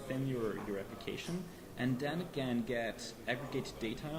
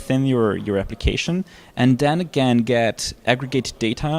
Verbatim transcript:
within your, your application, and then again get aggregated data